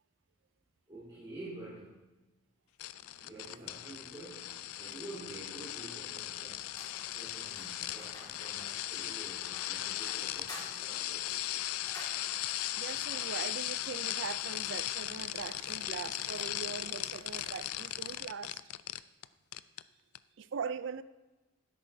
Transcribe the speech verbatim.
Okay, but you are just asking me to review the review the what happened Yes, and why do you think it happens that certain attractions last for a year but certain attractions don't last for even